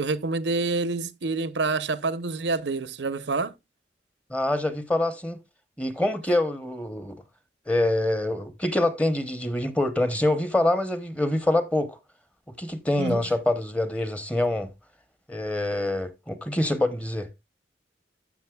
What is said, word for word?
Eu recomendei eles irem pra Chapada dos Veadeiros. Você já ouviu falar? Ah, já vi falar assim. E como que é o, o- é, o que que ela tem de, de, de importante? Assim, eu ouvi falar, mas eu vi, eu ouvi falar pouco. O que que tem na Uhum. Chapada dos Veadeiros? Assim, é um, é, o que que você pode me dizer?